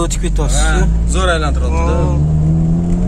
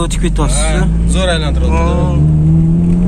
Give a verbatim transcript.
O'tib ketyapsiz. Zo'r aylantiradi.